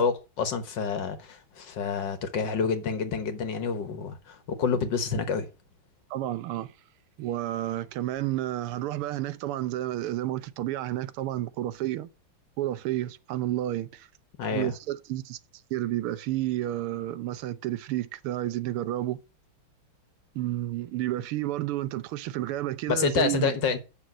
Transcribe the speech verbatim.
التسوق اصلا في في تركيا حلو جدا جدا جدا يعني و... وكله بيتبسط هناك قوي. طبعا اه. وكمان هنروح بقى هناك طبعا، زي ما زي ما قلت الطبيعة هناك طبعا خرافية، خرافية سبحان الله يعني. ايوه. ولسه كتير كتير بيبقى فيه آه، مثلا التلفريك ده عايزين نجربه. مم، بيبقى فيه برضو انت بتخش في الغابة بس كده انت زي انت انت